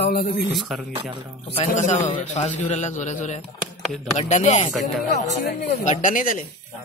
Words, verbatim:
खुश करून किती आलं पाहिजे कसा श्वास घेऊ राहिला जोऱ्या जोऱ्या गड्डा नाही गड्डा गड्डा नाही झाले